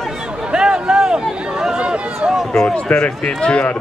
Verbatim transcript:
Go, czterech, pięciu yardów.